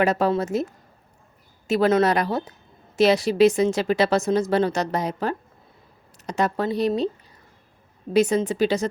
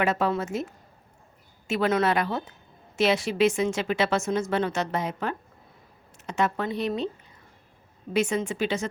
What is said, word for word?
वडापावमधली ती बनवणार आहोत। ती अशी बेसनच्या पिठापासूनच बनवतात बाहेर पण। आता आपण हे मी बेसनचं पीठ असं